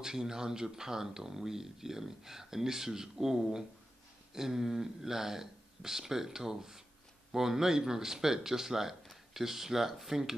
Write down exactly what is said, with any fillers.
fourteen hundred pounds on weed, you know me? And this was all in, like, respect of, well, not even respect, just like, just like thinking